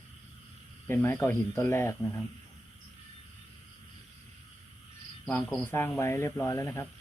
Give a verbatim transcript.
เป็นไม้ก่อหินต้นแรกนะครับวางโครงสร้างไว้เรียบร้อยแล้วนะครับ